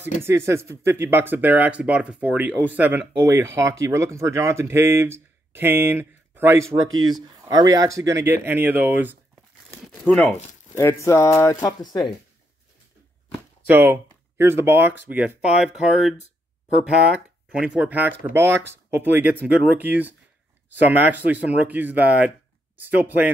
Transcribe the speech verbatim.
As you can see, it says fifty bucks up there. I actually bought it for forty. oh seven oh eight hockey. We're looking for Jonathan Toews, Kane, Price rookies. Are we actually going to get any of those? Who knows? It's uh, tough to say. So, here's the box. We get five cards per pack, twenty-four packs per box. Hopefully get some good rookies. Some, actually, some rookies that still play in